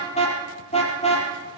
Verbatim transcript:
(no speech)